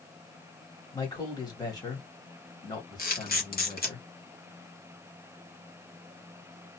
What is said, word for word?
My cold is better, notwithstanding the weather.